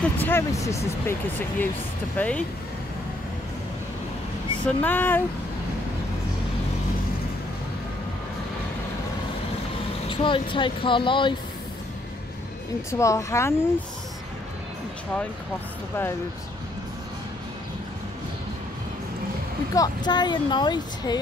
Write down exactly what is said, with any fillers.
The terrace is as big as it used to be. So now, try and take our life into our hands and try and cross the road. We've got day and night here.